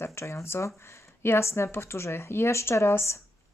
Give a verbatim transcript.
wystarczająco jasne. Powtórzę jeszcze raz.